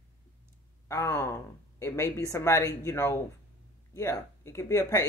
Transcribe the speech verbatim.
Um, it may be somebody, you know, yeah, it could be a pay.